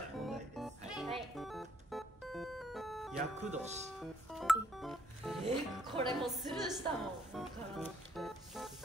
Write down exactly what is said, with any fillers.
問題です。はい。厄年。え、これもうスルーしたもん。